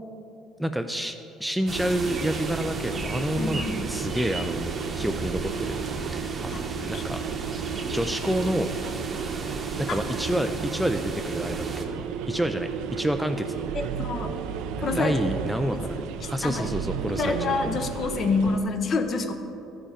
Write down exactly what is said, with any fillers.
なんか、し死んじゃう役柄だけど、あの女の子ってすげえ、あの、記憶に残ってる。あの、なんか、女子校の、なんかまあいちわ、いちわで出てくるあれだけど、いちわじゃない、いちわ完結の。え、その、殺されちゃう。第何話かな。あ、そうそうそうそう、殺されちゃう。女子高生に殺されちゃう女子高。